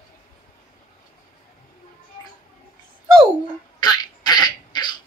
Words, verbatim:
Oh.